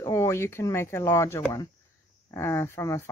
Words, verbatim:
or you can make a larger one uh, from a